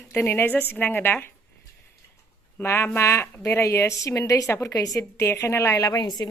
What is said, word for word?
दोनहैनाय जासिगोन आङो दा मा मा बेरायो सिमेन्ट दैसाफोरखौ एसे देखायना लायलाबायनोसै